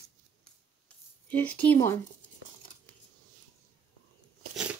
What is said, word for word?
fifty-one.